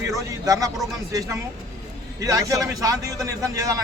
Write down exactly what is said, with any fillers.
ఈరోజు ఈ ధర్నా ప్రోగ్రాం చేసినాము. ఇది యాక్చువల్గా మీ శాంతియుత నిరసన చేయాలని